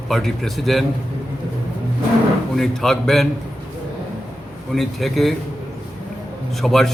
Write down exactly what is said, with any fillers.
party president, উনি থাকবেন, উনি থেকে সবার